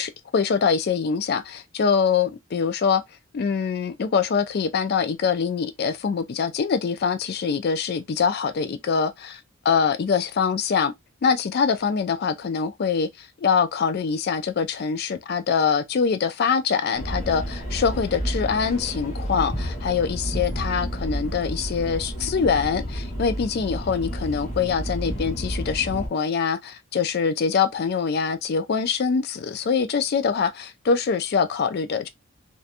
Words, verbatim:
是会受到一些影响。就比如说，嗯，如果说可以搬到一个离你呃父母比较近的地方，其实一个是比较好的一个呃一个方向。那其他的方面的话，可能会要考虑一下这个城市它的就业的发展，它的社会的治安情况，还有一些它可能的一些资源，因为毕竟以后你可能会要在那边继续的生活呀，就是结交朋友呀，结婚生子，所以这些的话都是需要考虑的。